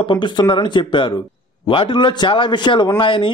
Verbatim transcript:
పంపిస్తున్నారని చెప్పారు. వాటిల్లో చాలా విషయాలు ఉన్నాయని,